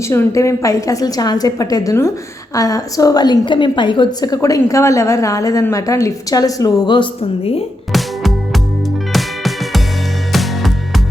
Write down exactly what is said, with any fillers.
ఉంటే మేము పైకి అసలు చాలాసేపు పట్టేద్దును. సో వాళ్ళు ఇంకా మేము పైకి వచ్చాక కూడా ఇంకా వాళ్ళు ఎవరు రాలేదన్నమాట. లిఫ్ట్ చాలా స్లోగా వస్తుంది.